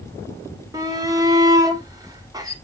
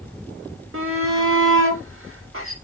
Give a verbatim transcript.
(no speech)